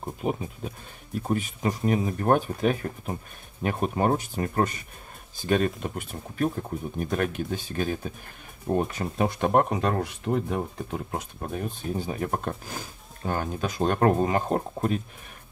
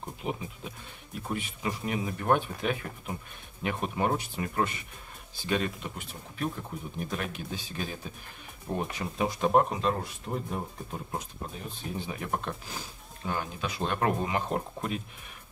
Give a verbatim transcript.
плотно туда и курить, потому что мне набивать, вытряхивать, потом неохота морочиться, мне проще сигарету, допустим, купил какую-то вот недорогие, да, сигареты, вот, чем, потому что табак, он дороже стоит, да, вот, который просто продается, я не знаю, я пока а, не дошел, я пробовал махорку курить,